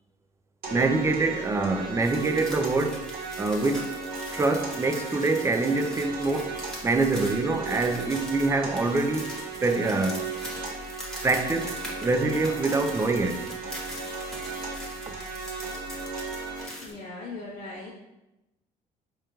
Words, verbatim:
Navigated, uh, navigated the world uh, with trust makes today's challenges seem more manageable. You know, as if we have already uh, practiced resilience without knowing it. Yeah, you're right.